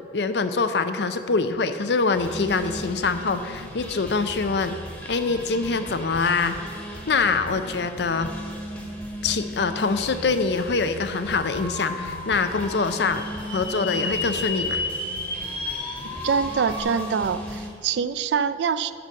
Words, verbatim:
原本做法你可能是不理会，可是如果你提高你情商后，你主动去问，哎，你今天怎么啦？那我觉得，其呃同事对你也会有一个很好的印象，那工作上合作的也会更顺利嘛。真的真的，情商要是